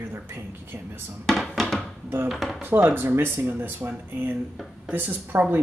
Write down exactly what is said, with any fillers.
They're pink, you can't miss them. The plugs are missing on this one, and this is probably